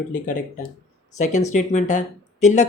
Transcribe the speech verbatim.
Correct है। Second statement है तिलक